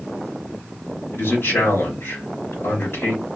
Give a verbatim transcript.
It is a challenge to undertake